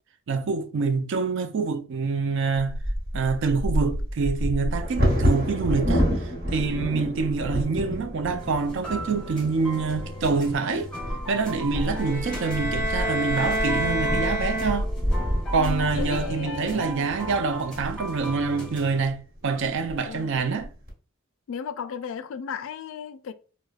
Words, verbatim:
Là khu vực miền Trung hay khu vực ừm, à, à, từng khu vực thì thì người ta kích cầu cái du lịch á, thì mình tìm hiểu là hình như nó cũng đang còn trong cái chương trình à, kích cầu thì phải. Cái đó để mình lát mình check rồi mình kiểm tra rồi mình báo kỹ hơn về cái giá vé cho. Còn à, giờ thì mình thấy là giá dao động khoảng tám trăm rưỡi một người này, còn trẻ em là bảy trăm ngàn á. Nếu mà có cái vé khuyến mãi, cái